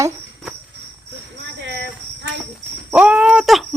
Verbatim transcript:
มาแต่ไทยโอ้ตัว